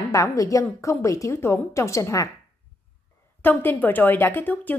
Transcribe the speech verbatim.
đảm bảo người dân không bị thiếu thốn trong sinh hoạt. Thông tin vừa rồi đã kết thúc chương